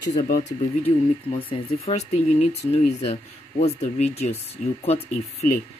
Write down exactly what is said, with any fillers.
choose about it, but video will make more sense. The first thing you need to know is uh, what's the radius. You cut a flare.